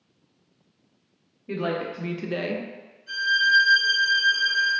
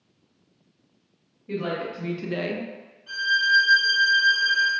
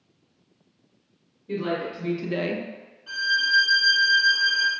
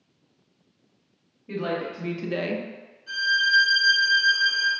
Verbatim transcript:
You'd like it to be today?